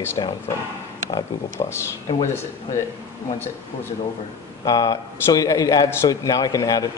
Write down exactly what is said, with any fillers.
down from uh, Google Plus. And what is it? What it once it pulls it over? Uh, so it, it adds. So now I can add it